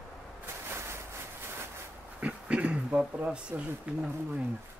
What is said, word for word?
Поправься же ты нормально.